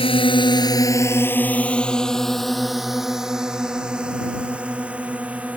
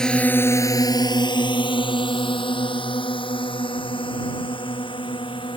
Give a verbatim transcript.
(no speech)